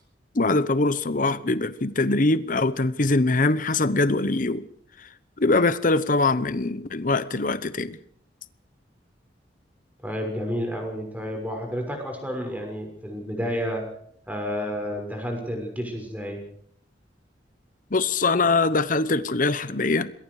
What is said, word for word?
بعد طابور الصباح بيبقى فيه تدريب أو تنفيذ المهام حسب جدول اليوم، بيبقى بيختلف طبعا من من وقت لوقت تاني. طيب جميل أوي. طيب وحضرتك أصلا يعني في البداية آه، دخلت الجيش إزاي؟ بص، أنا دخلت الكلية الحربية